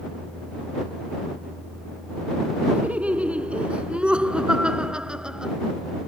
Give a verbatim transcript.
(no speech)